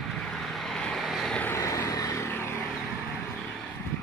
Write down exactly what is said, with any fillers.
(no speech)